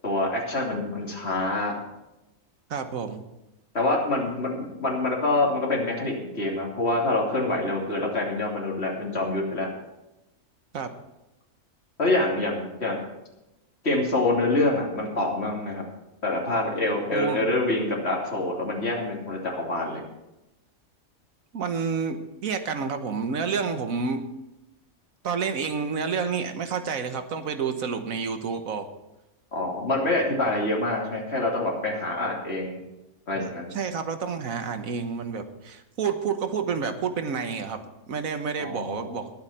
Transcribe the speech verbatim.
ตัวแอคชั่นมันมันช้าครับผมแต่ว่ามันมันมันมันก็มันก็เป็นแมคานิกเกมนะเพราะว่าถ้าเราเคลื่อนไหวเร็วเกินแล้วกลายเป็นยอดมนุษย์แล้วเป็นจอมยุทธไปแล้วครับแล้วอย่างอย่างอย่างเกมโซนเนื้อเรื่องอ่ะมันต่อเนื่องนะครับแต่ละภาคเอลเอลเอลเดอร์ริงกับดาร์กโซแล้วมันแยกเป็นคนละจักรวาลเลยมันแยกกันครับผมเนื้อเรื่องผมตอนเล่นเองเนื้อเรื่องนี่ไม่เข้าใจเลยครับต้องไปดูสรุปใน YouTube ออกอ๋อมันไม่ได้อธิบายเยอะมากใช่ไหมแค่เราต้องแบบไปหาอ่านเองอะไรอย่างนั้นใช่ครับเราต้องหาอ่านเองมันแบบพูดพูดก็พูดเป็นแบบพูดเป็นในอะครับไม่ได้ไม่ได้บอกบอก